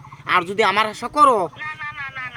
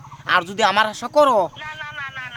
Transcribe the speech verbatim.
আর যদি আমার আশা করো